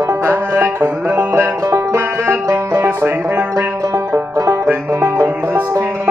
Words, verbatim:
I could have left my dear Savior in, then Jesus came.